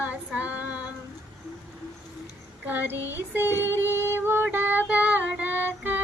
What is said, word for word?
ಕರಿ ಸೇರಿ